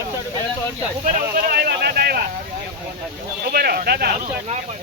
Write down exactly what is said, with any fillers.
ઉભો રહો, ઉભો રહો, આવ્યા દાદા આવ્યા, ઉભો રહો દાદા.